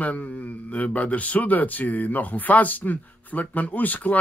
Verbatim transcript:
man bei der Suda, sie noch im Fasten, vielleicht man auskleiden.